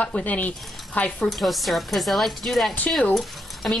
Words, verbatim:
up with any high fructose syrup because they like to do that too. I mean,